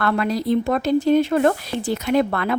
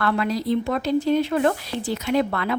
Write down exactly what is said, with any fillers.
মানে ইম্পর্টেন্ট জিনিস হলো যেখানে বানাবো